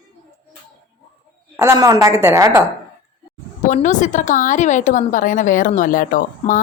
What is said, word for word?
അതമ്മ ഉണ്ടാക്കി തരാം കേട്ടോ. പൊന്നൂസ് ഇത്ര കാര്യമായിട്ട് വന്ന് പറയുന്ന വേറൊന്നുമല്ല കേട്ടോ.